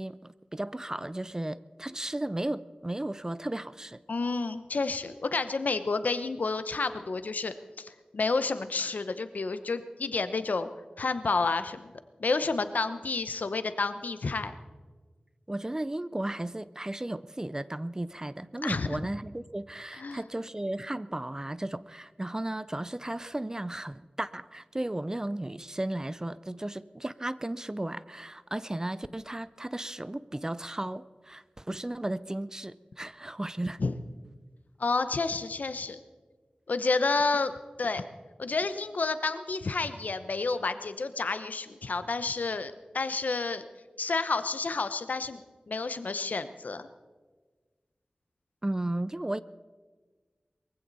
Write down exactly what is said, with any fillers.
比较不好的就是他吃的没有没有说特别好吃。嗯，确实，我感觉美国跟英国都差不多，就是没有什么吃的，就比如就一点那种汉堡啊什么的，没有什么当地所谓的当地菜。我觉得英国还是还是有自己的当地菜的，那美国呢，它就是它就是汉堡啊这种，然后呢，主要是它分量很大，对于我们这种女生来说，这就是压根吃不完，而且呢，就是它它的食物比较糙，不是那么的精致，我觉得。哦，确实确实，我觉得对，我觉得英国的当地菜也没有吧，也就炸鱼薯条，但是但是虽然好吃是好吃，但是没有什么选择。嗯，因为我